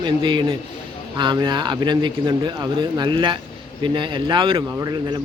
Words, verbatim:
എന്ത് ചെയ്യണ് അഭിനന്ദിക്കുന്നുണ്ട്. അവർ നല്ല പിന്നെ എല്ലാവരും അവിടെ നില